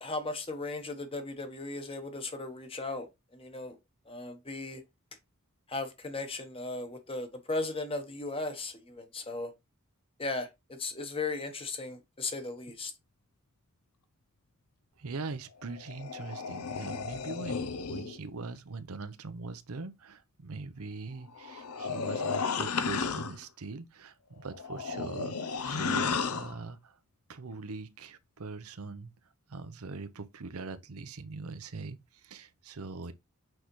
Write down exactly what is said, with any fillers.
how much the range of the W W E is able to sort of reach out and you know uh, be have connection uh, with the, the president of the U S even so yeah it's it's very interesting to say the least. Yeah, it's pretty interesting. Yeah, maybe when when he was when Donald Trump was there, maybe he was like the president still, but for sure he was a public person and very popular, at least in U S A. So